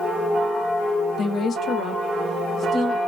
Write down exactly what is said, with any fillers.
They raised her up, still